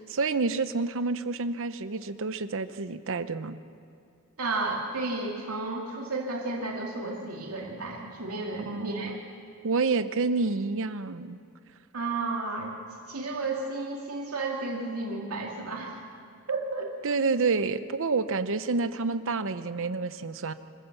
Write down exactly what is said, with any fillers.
所以你是从他们出生开始一直都是在自己带，对吗？啊，对，从出生到现在都是我自己一个人带，是没有人。你呢？哦，我也跟你一样。啊，其实我的心心酸只有自己明白，是吧？对对对，不过我感觉现在他们大了，已经没那么心酸了。